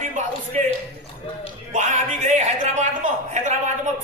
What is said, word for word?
उसके वहां अभी गए हैदराबाद में हैदराबाद में